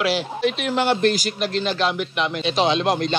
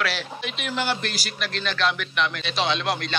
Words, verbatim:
Pre, ito yung mga basic na ginagamit namin. Ito, alam mo, may